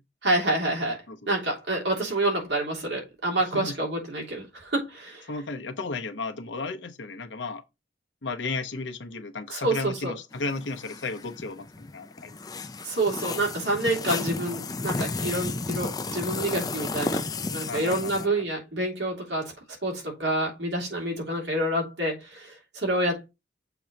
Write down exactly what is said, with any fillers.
はいはいはいはい。そうそう。なんか、え、私も読んだことあります、それ。あんま詳しくは覚えてないけど。その、たやったことないけど、まあ、でもあれですよね、なんか、まあ、ま、恋愛シミュレーションゲームで、なんかそう桜の木のそうそう。桜の木の下で最後どっちを待つかみたいな、ありますよね。そうそう、なんかさんねんかん自分なんかいろいろ自分磨きみたいな、なんかいろんはいはいはい。な分野、勉強とかススポーツとか身だしなみとかなんかいろいろあって、それをや